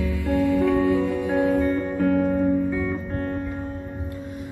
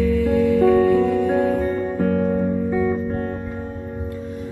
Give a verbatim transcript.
(no speech)